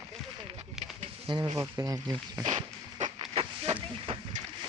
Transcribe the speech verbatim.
Yeni bir bot görebiliyorsun.